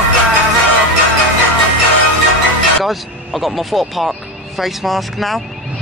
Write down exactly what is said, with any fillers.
Guys, I got my Thorpe Park face mask now.